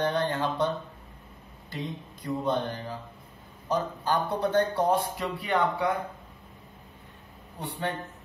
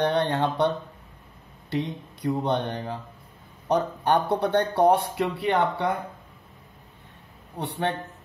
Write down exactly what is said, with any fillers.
जाएगा यहाँ पर टी क्यूब आ जाएगा। और आपको पता है कॉस, क्योंकि आपका उसमें